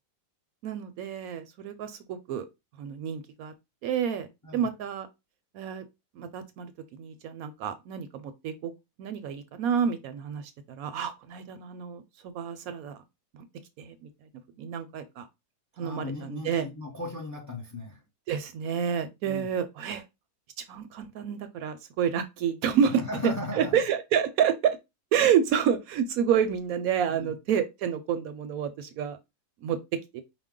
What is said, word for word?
なので、それがすごく、あの、人気があって、で、まうん。た、ええ、また集まる時に、じゃあ、なんか、何か持っていこう何がいいかなみたいな話してたら、あ、こないだの、あの、そばサラダ持ってきてみたいな風に何回か頼ああ、まれたに人気んでの好評になったんですね。ですね。うん。で、え、一番簡単だからすごいラッキーと思って。そう、すごいみんなね、あの、うん。手手の込んだものを私が持ってきて